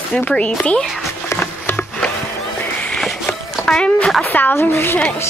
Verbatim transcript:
super easy. I'm a thousand percent